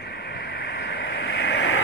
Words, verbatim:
(no speech)